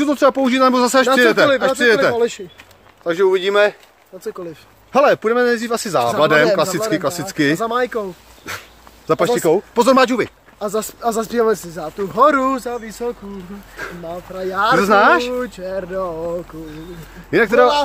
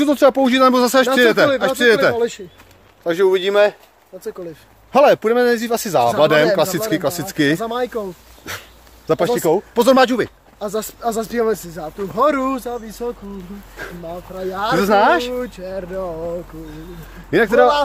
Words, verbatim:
To třeba použít, nebo zase až přijedete, až přijedete. Takže uvidíme. Na cokoliv. Hele, půjdeme nejdřív asi závadem, klasicky, klasicky. Za Majkou. Za paštikou. Pozor, má džuvy. A, zas, a zaspíváme si za tu horu, za vysokou. Má frajárku, černouku. Jinak teda...